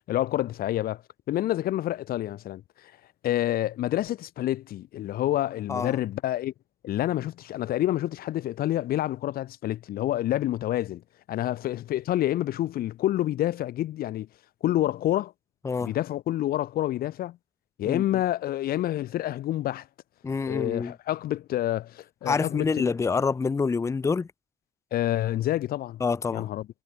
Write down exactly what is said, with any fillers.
اللي هو الكره الدفاعيه بقى. بما اننا ذكرنا فرق ايطاليا مثلا، آه، مدرسه سباليتي اللي هو اه المدرب بقى ايه، اللي انا ما شفتش، انا تقريبا ما شفتش حد في ايطاليا بيلعب الكره بتاعت سباليتي، اللي هو اللعب المتوازن. انا في, في ايطاليا يا اما بشوف ال- كله بيدافع جد يعني، كله ورا الكوره، اه بيدافعوا كله ورا الكوره بيدافع، يا م- اما آه، يا اما الفرقه هجوم بحت. م- آه، حقبه آه، آه، عارف مين حقبه اللي بيقرب منه اليومين دول؟ آه، انزاجي طبعا. اه يا طبعا. نهار ابيض،